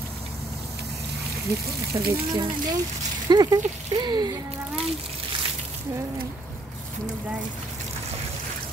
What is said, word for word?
Gitu serbitnya. Ini guys.